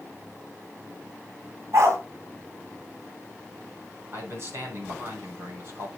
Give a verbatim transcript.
I'd been standing behind him during his call.